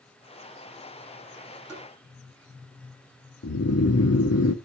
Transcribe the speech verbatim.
(no speech)